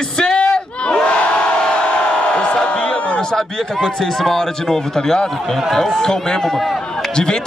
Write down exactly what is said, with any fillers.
Você? Eu sabia, mano, eu sabia que ia acontecer isso uma hora de novo, tá ligado? É o cão mesmo, mano. Devia